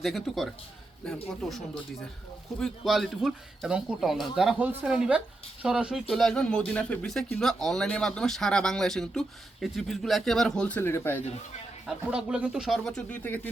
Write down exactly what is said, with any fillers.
দেখেন তো করে দেখেন কত সুন্দর ডিজাইন, খুবই কোয়ালিটিফুল এবং কোটাও না। যারা হোলসেলে নেবেন সরাসরি চলে আসবেন মদিনা ফেব্রিক্সে, কিংবা অনলাইনের মাধ্যমে সারা বাংলাদেশে কিন্তু এই থ্রি পিসগুলো একেবারে হোলসেল রেটে পেয়ে যাবেন। আর প্রোডাক্টগুলো কিন্তু সর্বোচ্চ দুই থেকে তিন